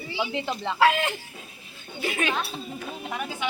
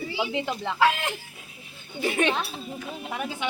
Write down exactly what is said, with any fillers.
Pag dito black. Diba? Parang